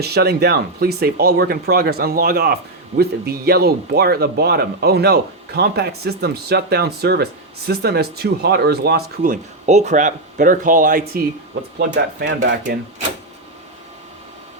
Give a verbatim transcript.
shutting down. Please save all work in progress and log off with the yellow bar at the bottom. Oh no, Compaq system shut down service. System is too hot or has lost cooling. Oh crap, better call I T. Let's plug that fan back in.